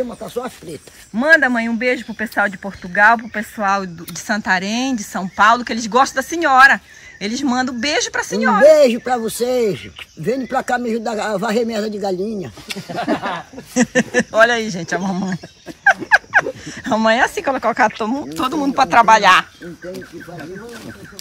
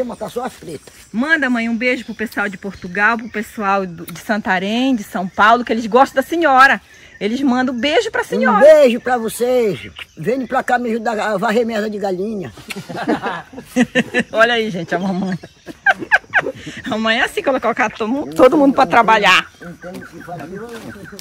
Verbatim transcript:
Uma caçoa frita. Manda, mãe, um beijo pro pessoal de Portugal, pro pessoal de Santarém, de São Paulo, que eles gostam da senhora. Eles mandam um beijo pra senhora. Um beijo pra vocês. Venham pra cá me ajudar a varrer merda de galinha. Olha aí, gente, a mamãe. A mamãe é assim, colocar todo mundo pra trabalhar.